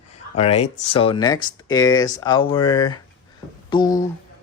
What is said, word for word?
Alright, so next is our two